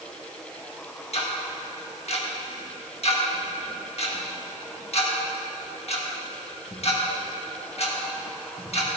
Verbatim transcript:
(no speech)